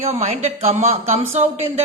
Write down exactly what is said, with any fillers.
your mind that come, comes out in the